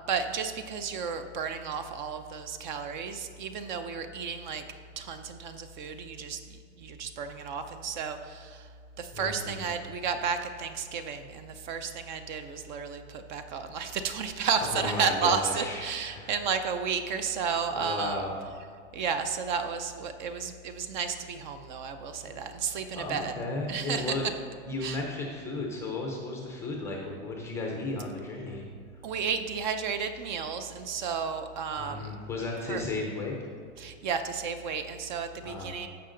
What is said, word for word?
But just because you're burning off all of those calories, even though we were eating like tons and tons of food, you just, you're just burning it off. And so the first thing I, we got back at Thanksgiving, and the first thing I did was literally put back on like the twenty pounds that I had lost in, in like a week or so. Um, yeah, so that was what it was. It was nice to be home, though. I will say that, and sleep in a bed. Okay. Yeah, what, you mentioned food, so what was what was the food like? What did you guys eat on the journey? We ate dehydrated meals, and so um, was that to for, save weight? Yeah, to save weight. And so at the beginning,